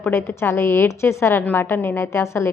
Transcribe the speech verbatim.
ఇప్పుడైతే చాలా ఏడ్చేసారనమాట. నేనైతే అసలు